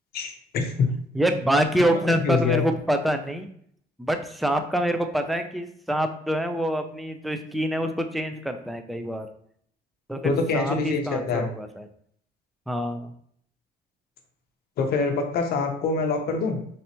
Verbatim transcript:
यार बाकी ऑप्शन का तो मेरे को पता नहीं, बट सांप का मेरे को पता है कि सांप जो है वो अपनी जो स्किन है उसको चेंज करता है कई बार। तो वो फिर तो केंचुआ सांप ही ही चेंज इसका करता आंसर है। होगा शायद। हाँ। तो फिर पक्का सांप को मैं लॉक कर दूं?